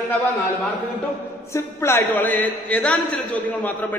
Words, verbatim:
നാല് മാർക്ക് കിട്ടും. സിമ്പിൾ ആയിട്ട് വളരെ ഏതാനും ചില ചോദ്യങ്ങൾ മാത്രം